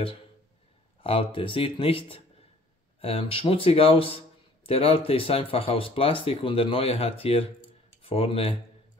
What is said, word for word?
Der alte sieht nicht ähm, schmutzig aus. Der alte ist einfach aus Plastik und der neue hat hier vorne